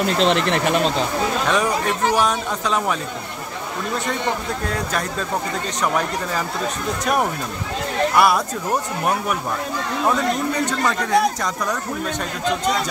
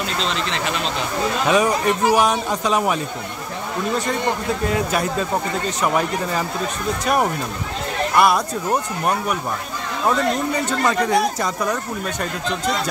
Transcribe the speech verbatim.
Hello everyone, আসসালামু আলাইকুম। পূর্ণিমাশাহীর পক্ষ থেকে, জাহিদ ভাইয়ের পক্ষ থেকে সবাইকে জানাই আন্তরিক শুভেচ্ছা ও অভিনন্দন। আজ রোজ মঙ্গলবার আমাদের নুন মেনশন মার্কেটের চারতলার পূর্ণিমাশাহীতে চলছে